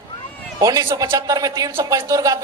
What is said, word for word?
उन्नीस सौ पचहत्तर में तीन सौ मजदूर